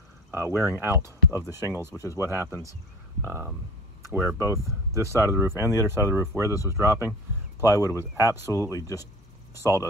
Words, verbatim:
uh, wearing out of the shingles, which is what happens um, where both this side of the roof and the other side of the roof where this was dropping, plywood was absolutely just sawdust.